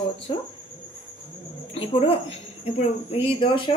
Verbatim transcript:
ఇప్పుడు ఇప్పుడు ఈ దోశ